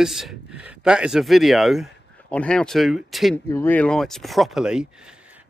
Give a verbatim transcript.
That is a video on how to tint your rear lights properly